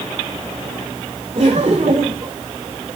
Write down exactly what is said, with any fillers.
(no speech)